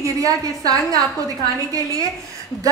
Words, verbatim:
गिरिया के संग आपको दिखाने के लिए